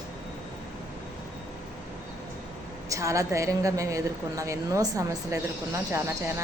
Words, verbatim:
చాలా ధైర్యంగా మేము ఎదుర్కొన్నాం, ఎన్నో సమస్యలు ఎదుర్కొన్నాం. చాలా చాలా